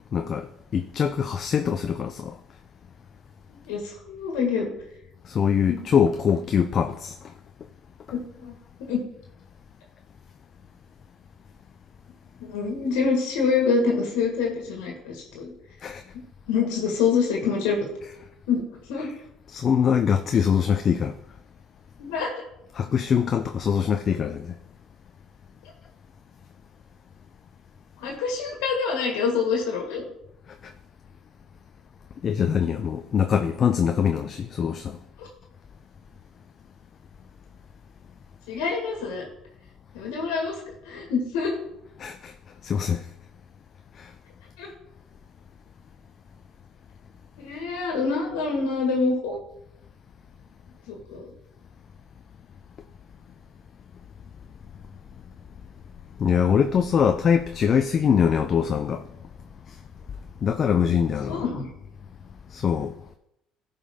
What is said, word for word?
なんかいっ着はっせんえんとかするからさ。いやそうだけど、そういう超高級パンツうちの父親がなんかそういうタイプじゃないからちょっとちょっと想像したら気持ち悪かったそんながっつり想像しなくていいから履く瞬間とか想像しなくていいから全然。履く瞬間ではないけど想像したら分かる。え、じゃあ何や、もう中身、パンツの中身の話想像したの？違いますね。やめてもらえますかすいません。えー、なんだろうな、でもこう、そうか。いや、俺とさ、タイプ違いすぎんだよね、お父さんが。だから無人だよな。そうなの？そう。